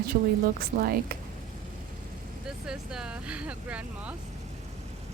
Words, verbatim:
actually looks like. This is the Grand Mosque.